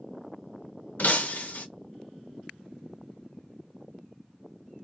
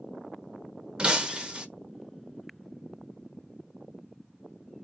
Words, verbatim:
(no speech)